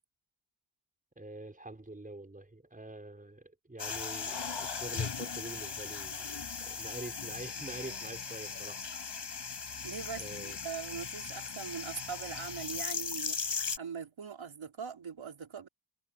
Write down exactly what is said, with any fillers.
آآ الحمد لله والله. آآ يعني الشغل الخاص دي بالنسبة لي مقرف معايا مقرف معايا شوية بصراحة. ليه بس؟ آآ ده ما فيش أحسن من أصحاب العمل يعني، أمّا يكونوا أصدقاء بيبقوا أصدقاء